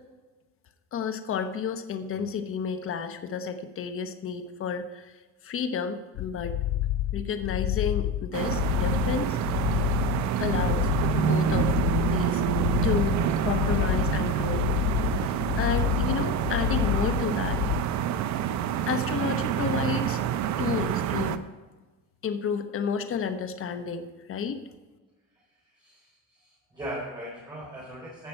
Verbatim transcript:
A Scorpio's intensity may clash with a Sagittarius need for freedom, but recognizing this difference allows both of these to compromise and grow. And you know, adding more to that, astrology provides tools to improve emotional understanding, right? Yeah, right. You know, uh, zodiac signs